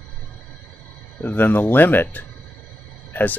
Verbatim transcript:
then the limit as